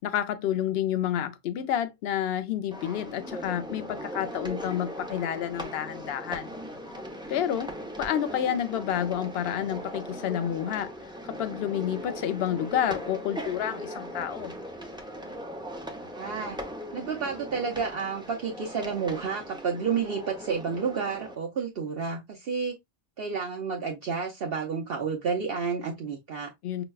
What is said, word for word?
Nakakatulong din yung mga aktibidad na hindi pilit at saka may pagkakataon kang magpakilala ng dahan-dahan. Pero, paano kaya nagbabago ang paraan ng pakikisalamuha kapag lumilipat sa ibang lugar o kultura ang isang tao? Ah, Nagbabago talaga ang pakikisalamuha kapag lumilipat sa ibang lugar o kultura kasi kailangang mag-adjust sa bagong kaugalian at wika. Yun